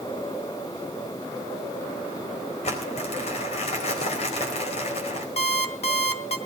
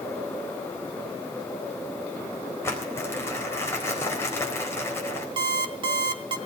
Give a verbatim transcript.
(no speech)